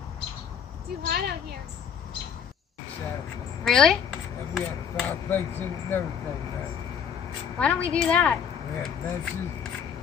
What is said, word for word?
It's too hot out here. Saturday. Really? And we had fireplaces and everything, man. Why don't we do that? We had benches.